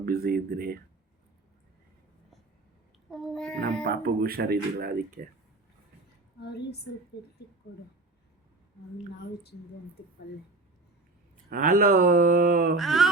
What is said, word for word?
ಬಿಸಿ ಇದ್ರಿ. ನಮ್ಮ ಪಾಪಗೆ ಹುಷಾರಿದ್ದಿಲ್ಲ, ಅದಕ್ಕೆ ಅವ್ರಿಗೆ ಸ್ವಲ್ಪ ಎತ್ತಿಗೆ ಕೊಡು. ನಾವು ಚಂದ ಅಂತ ಪಲ್ಲೆ. ಹಲೋ